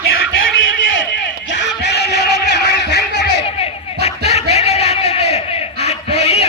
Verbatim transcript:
यहाँ पे भी ये जहाँ पहले लोगों पे हमारे सैनिकों पे पत्थर फेंके जाते थे, आज कोई